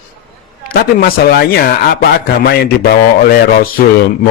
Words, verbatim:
Tapi masalahnya apa agama yang dibawa oleh Rasul